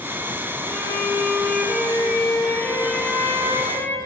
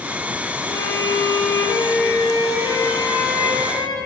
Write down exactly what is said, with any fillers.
(no speech)